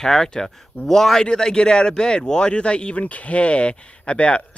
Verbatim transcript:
character. Why do they get out of bed? Why do they even care about